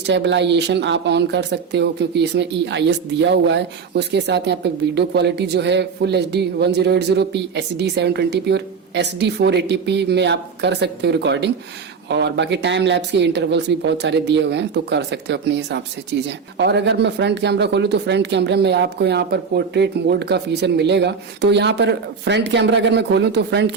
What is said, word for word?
Stabilization आप on कर सकते हो क्योंकि इसमें ई आई एस दिया हुआ है। उसके साथ यहाँ पे वीडियो क्वालिटी जो है full H D one zero eight zero P, H D seven twenty P और H D four eighty P में आप कर सकते हो रिकॉर्डिंग। और बाकी टाइम लैप्स के इंटरवल्स भी बहुत सारे दिए हुए हैं, तो कर सकते हो अपने हिसाब से चीजें। और अगर मैं फ्रंट कैमरा खोलूँ तो फ्रंट कैमरे में आपको यहाँ पर पोर्ट्रेट मोड का फीचर मिलेगा। तो यहाँ पर फ्रंट कैमरा अगर मैं खोलूँ तो फ्रंट